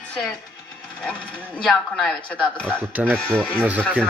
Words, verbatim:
se jako najveća data. Ako te neko ne zakinče.